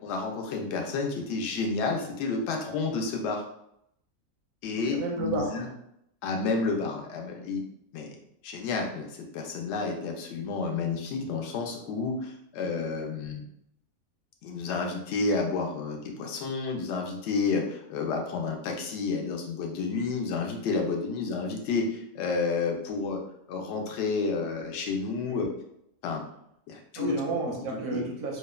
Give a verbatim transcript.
On a rencontré une personne qui était géniale, c'était le patron de ce bar Et et même le il nous bar? a à même le bar, ouais, ah bah et mais génial, cette personne-là était absolument, heu, magnifique dans le sens où, hem, il nous a invités à boire, heu, des boissons, il nous a invités, heu, bah, à prendre un taxi et aller dans une boîte de nuit, il nous a invités à la boîte de nuit, il nous a invités, heu, pour, heu, rentrer, heu, chez nous, heu, enfin, il y a Ah tout, oui, tout, vraiment, tout c'est-à-dire que et toute la